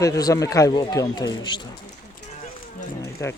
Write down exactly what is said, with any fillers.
To zamykają o piątej już to. No i tak